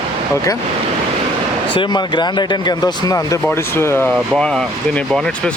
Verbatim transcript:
Okay. Same మన grand I టెన్కి ఎంత వస్తుందో అంతే బాడీ బా దీని బానెట్ స్పేస్